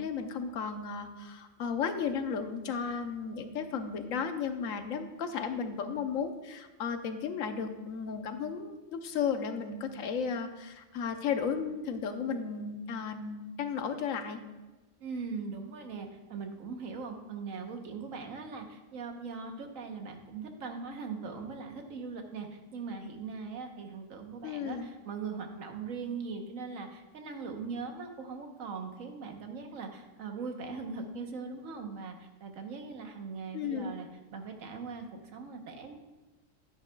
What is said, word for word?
Nếu mình không còn, ờ, ờ, quá nhiều năng lượng cho những cái phần việc đó, nhưng mà nếu có thể mình vẫn mong muốn, ờ, tìm kiếm lại được nguồn cảm hứng lúc xưa để mình có thể, ơ, ờ, theo đuổi thần tượng của mình, ờ, năng nổ trở lại. Ừm, đúng rồi nè, và mình cũng hiểu rồi, phần nào câu chuyện của bạn á là do do trước đây là bạn cũng thích văn hóa thần tượng với lại thích đi du lịch nè, nhưng mà hiện nay á thì thần tượng của bạn á, Ừm, mọi người hoạt động riêng nhiều cho nên là cái năng lượng nhóm á cũng hông có còn khiến bạn cảm giác là, ờ, vui vẻ hừng hực như xưa, đúng hông? Và và cảm giác như là hàng ngày bây giờ ừm, là bạn phải trải qua cuộc sống là tẻ